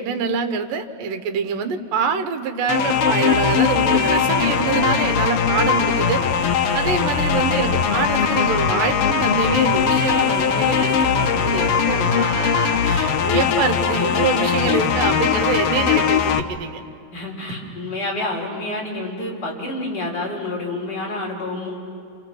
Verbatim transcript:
என்னென்னலாங்கிறது இதுக்கு நீங்க வந்து பாடுறதுக்காக ரசனை இருந்ததுனால என்னால பாட முடியுது. அதே மாதிரி வந்து எனக்கு பாடுறதுக்கு நீங்க ஒரு வாய்ப்பு தந்தீங்க. இந்த விஷயம் வியப்பா இருக்குது. இவ்வளோ விஷயங்கள் இருக்கு அப்படிங்கறத என்னைய நினைக்க வச்சுட்டீங்க நீங்க. உண்மையாவே அருமையா நீங்க வந்து பகிர்ந்தீங்க. அதாவது உங்களுடைய உண்மையான அனுபவமும்